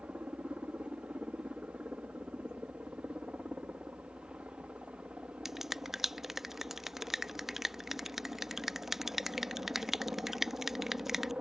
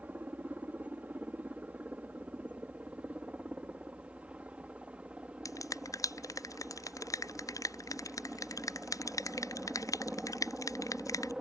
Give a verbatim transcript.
(no speech)